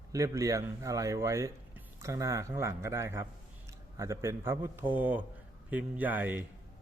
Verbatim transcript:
เรียบเรียงอะไรไว้ข้างหน้าข้างหลังก็ได้ครับอาจจะเป็นพระพุทโธพิมพ์ใหญ่